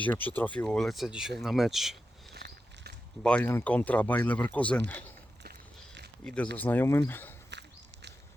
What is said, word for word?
Się przytrafiło, lecę dzisiaj na mecz Bayern kontra Bayer Leverkusen. Idę ze znajomym.